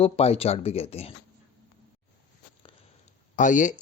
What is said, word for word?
को pie chart भी कहते हैं। आइए